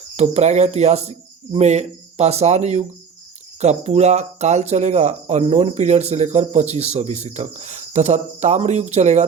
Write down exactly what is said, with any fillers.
तो प्रागैतिहासिक में पाषाण युग का पूरा काल चलेगा और नॉन पीरियड से लेकर पच्चीस सौ बीसी तक, तथा ताम्र युग चलेगा